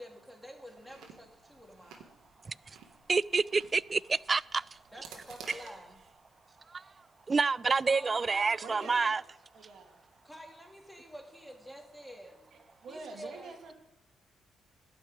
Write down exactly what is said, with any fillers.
Because they would never trust you with a mom. That's a fucking lie. Nah, but I did go over there and ask for a mom. Kaya, let me tell you what Kia just said. He said